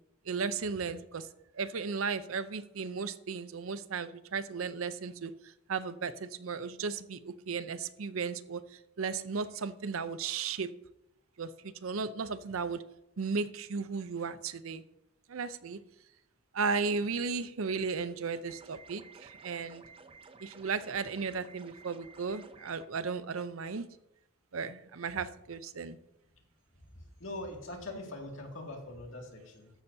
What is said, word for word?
a lesson learned, because every in life, everything, most things, or most times, we try to learn lesson to have a better tomorrow. It should just be okay, an experience or lesson, not something that would shape your future, or not, not something that would make you who you are today. Honestly, I really, really enjoyed this topic, and if you would like to add any other thing before we go, I, I don't, I don't mind, but I might have to go soon. No, it's actually fine. We can come back for another section.